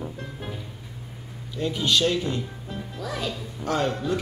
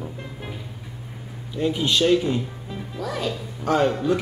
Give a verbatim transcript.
And keep shaking. What? Alright, look